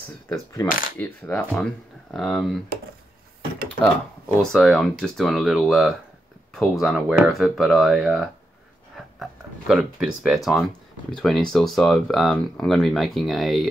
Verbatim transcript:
that's pretty much it for that one. Um, oh, also I'm just doing a little, uh, Paul's unaware of it, but I uh, got a bit of spare time in between installs, so I've, um, I'm going to be making a